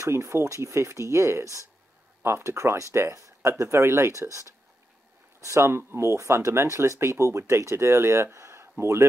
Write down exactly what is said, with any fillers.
between forty, fifty years after Christ's death, at the very latest. Some more fundamentalist people would date it earlier, more liberal